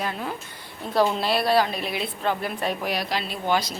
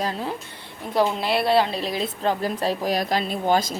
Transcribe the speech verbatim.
ఇంకా ఉన్నాయే కదండి లేడీస్ ప్రాబ్లమ్స్ అయిపోయాక అన్ని వాషింగ్